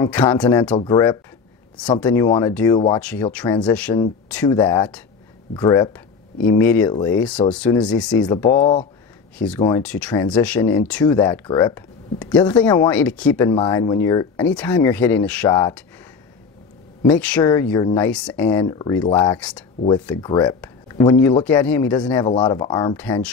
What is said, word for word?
Continental grip, something you want to do, watch he'll transition to that grip immediately. So as soon as he sees the ball, he's going to transition into that grip. The other thing I want you to keep in mind when you're, anytime you're hitting a shot, make sure you're nice and relaxed with the grip. When you look at him, he doesn't have a lot of arm tension.